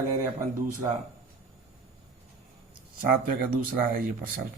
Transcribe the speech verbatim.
ले रहे अपन दूसरा सातवें का दूसरा है ये प्रश्न।